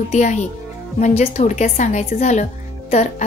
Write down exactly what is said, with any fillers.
कृती आहे. म्हणजेच थोडक्यात सांगायचं झालं तर